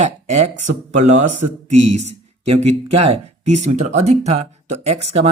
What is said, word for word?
x plus तीस, क्योंकि क्या है तीस मीटर अधिक था तो x का मान